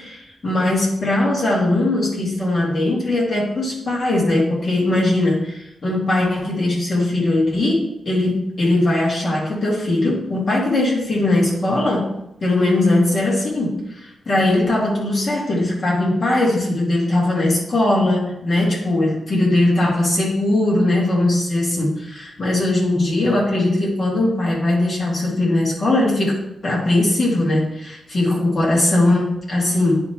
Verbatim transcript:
mas para os alunos que estão lá dentro e até para os pais, né? Porque imagina, um pai que deixa o seu filho ali, ele, ele vai achar que o teu filho, o pai que deixa o filho na escola, pelo menos antes era assim, para ele estava tudo certo, ele ficava em paz, o filho dele estava na escola, né? Tipo, o filho dele estava seguro, né? Vamos dizer assim. Mas hoje em dia, eu acredito que quando um pai vai deixar o seu filho na escola, ele fica apreensivo, né? Fica com o coração assim